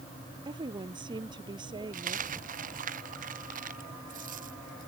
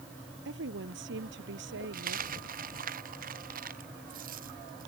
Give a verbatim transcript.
Everyone seemed to be saying it.